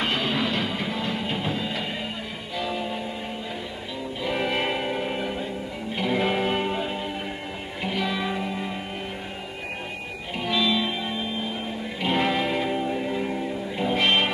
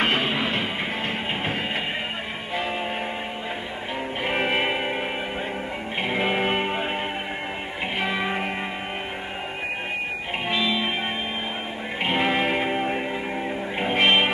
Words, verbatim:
(no speech)